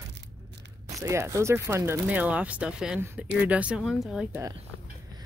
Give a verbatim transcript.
So yeah, those are fun to mail off stuff in. The iridescent ones, I like that.